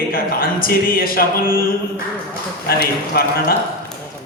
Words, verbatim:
కాంచిరి యశముల్ అని వర్ణన